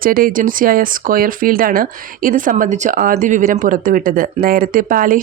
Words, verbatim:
Jet ഏജൻസിയായ square ഫീൽഡാണ് ഇത് സംബന്ധിച്ച ആദ്യ വിവരം പുറത്തുവിട്ടത്. നേരത്തെ പാലി